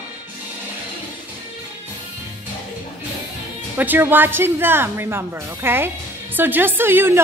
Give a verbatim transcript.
But you're watching them, remember, okay? So just so you know,